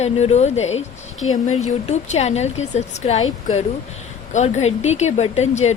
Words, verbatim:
अनुरोध है कि हमारे यूट्यूब चैनल के सब्सक्राइब करूँ और घंटी के बटन जरूर